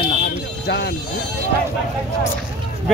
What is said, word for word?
Jangan.